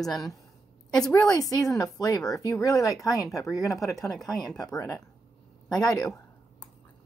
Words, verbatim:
And it's really seasoned to flavor. If you really like cayenne pepper, you're going to put a ton of cayenne pepper in it. Like I do.